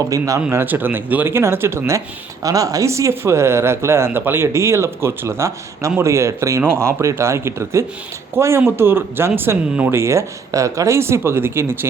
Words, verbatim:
அப்படின்னு நானும் நினச்சிட்டு இருந்தேன். இது வரைக்கும் நினச்சிட்டு இருந்தேன். ஆனால் ஐசிஎஃப் ரேக்கில் அந்த பழைய டிஎல்எஃப் கோச்சில் தான் நம்முடைய ட்ரெயினும் ஆப்ரேட் ஆகிக்கிட்டு இருக்கு. கோயம்புத்தூர் ஜங்ஷனுடைய கடைசி பகுதிக்கு நிச்சயம்